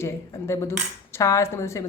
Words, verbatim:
છે અંદર બધું છાશ ને બધું છે.